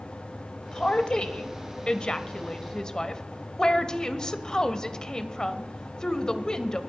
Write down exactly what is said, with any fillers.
Hardly, ejaculated his wife. Where do you suppose it came from? Through the window